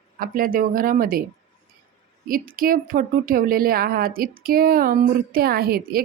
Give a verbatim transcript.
आपल्या देवघरामध्ये इतके फोटो ठेवलेले आहात, इतके मूर्त्या आहेत. एक